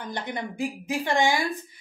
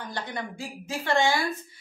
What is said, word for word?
Ang laki ng big difference